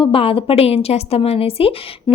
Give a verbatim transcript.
బాధపడి ఏం చేస్తామనేసి